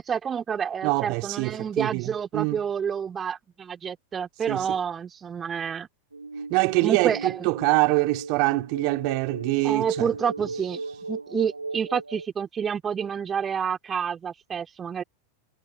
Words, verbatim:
cioè comunque vabbè, No, beh certo non sì, è è un fattibile. viaggio Mh. proprio low ba budget, Sì, sì. però insomma è No, è che lì è comunque è tutto caro, i ristoranti, gli alberghi, Eh, cioè purtroppo sì. I infatti si consiglia un po' di mangiare a casa spesso, magari